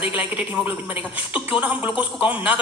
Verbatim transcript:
एक glycated haemoglobin बनेगा। तो क्यों ना हम ग्लूकोज को काउंट ना